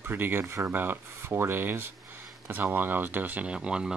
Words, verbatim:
pretty good for about four days. That's how long I was dosing it, one